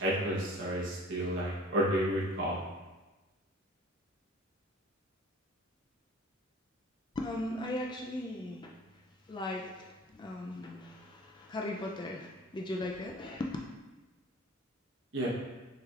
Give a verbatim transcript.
adversaries do you like or do you recall? Um, I actually liked um, Harry Potter. Did you like it? Yeah,